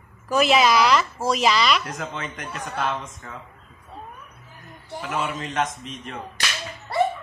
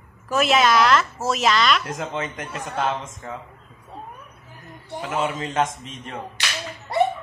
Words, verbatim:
Kuya? Kuya? Disappointed ka sa tamos ka? Panoorin mo yung last video.